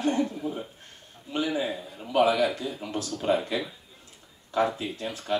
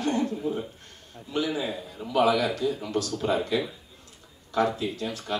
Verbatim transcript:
உங்களே ரொம்ப அழகாக இருக்குது, ரொம்ப சூப்பராக இருக்குது. கார்த்தி, ஜேம்ஸ் கார்த்தி